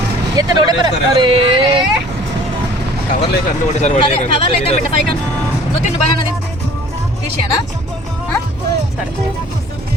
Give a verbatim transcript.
నువ్వు తిన్ను బాగా తీసేయనా సరే